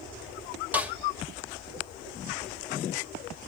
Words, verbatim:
(no speech)